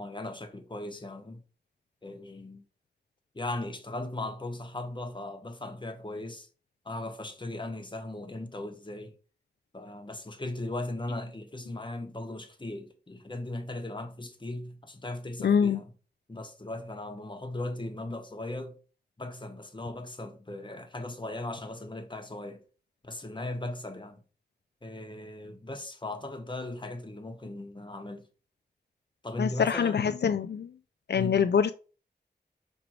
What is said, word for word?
معينة بشكل كويس يعني. يعني يعني اشتغلت مع البورصة حبة فبفهم فيها كويس، أعرف أشتري أنهي سهم وإمتى وإزاي. ف- بس مشكلتي دلوقتي إن أنا الفلوس اللي معايا برضه مش كتير، الحاجات دي محتاجة تبقى معاك فلوس كتير عشان تعرف تكسب امم. فيها. بس دلوقتي فأنا لما أحط دلوقتي مبلغ صغير بكسب، بس اللي هو بكسب آه، حاجة صغيرة عشان رأس المال بتاعي صغير، بس في النهاية بكسب يعني. آه، بس فأعتقد ده الحاجات اللي ممكن أعملها. طب أنت الصراحة انا مثلا. بحس ان ان مم. البورصة